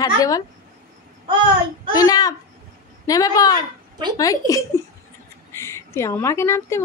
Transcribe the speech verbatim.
হাত দে বল ওই তুই নাপ নেমে পড় তুই আমাকে নামতে